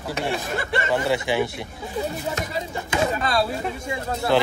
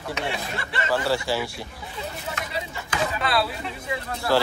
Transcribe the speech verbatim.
पंधराशे ऐंशी सॉरी